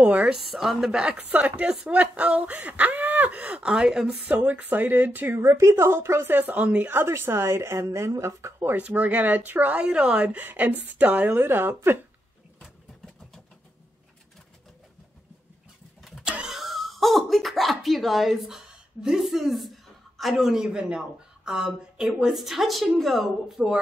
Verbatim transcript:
horse on the back side as well. Ah, I am so excited to repeat the whole process on the other side, and then of course we're gonna try it on and style it up. Holy crap, you guys, this is, I don't even know. Um, it was touch and go for